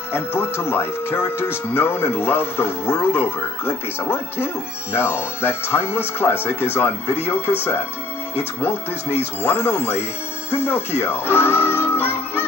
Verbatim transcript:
and brought to life characters known and loved the world over. Good piece of wood, too. Now, that timeless classic is on video cassette. It's Walt Disney's one and only Pinocchio.